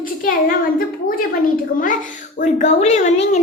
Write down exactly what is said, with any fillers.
எல்லாம் வந்து பூஜை பண்ணிட்டு இருக்கும்போது ஒரு கௌலி வந்து இங்க